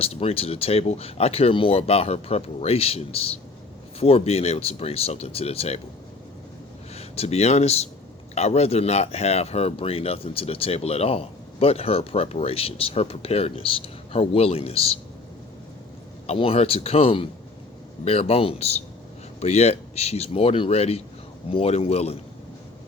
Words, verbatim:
to bring to the table. I care more about her preparations for being able to bring something to the table. To be honest, I'd rather not have her bring nothing to the table at all, but her preparations, her preparedness, her willingness. I want her to come bare bones, but yet she's more than ready, more than willing.